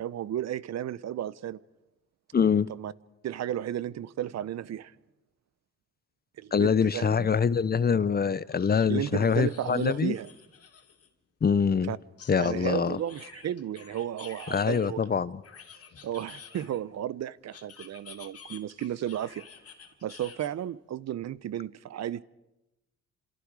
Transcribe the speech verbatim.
فاهم؟ هو بيقول اي كلام اللي في قلبه على لسانه. امم طب ما دي الحاجه الوحيده اللي انت مختلفه عننا فيها، قال لا دي البنت مش الحاجة فاهم الوحيدة اللي احنا ب- قال لا اللي مش انت الحاجة الوحيدة اللي مختلفه بتاع عننا النبي. فيها. امم ف يا يعني هي الله. الموضوع مش حلو، يعني هو هو عامه ايوه هو طبعا. هو هو الحوار ضحك عشان كنا يعني انا وكنا ماسكين نفسنا بالعافيه، بس هو فعلا قصده ان انت بنت فعادي